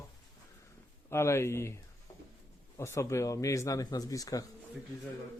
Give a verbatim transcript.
ale i osoby o mniej znanych nazwiskach.